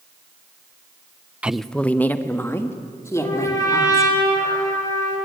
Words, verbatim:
Have you fully made up your mind? He at length asked.